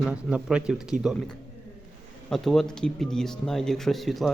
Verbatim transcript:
напротив такий домик. А тут такий під'їзд, навіть якщо світла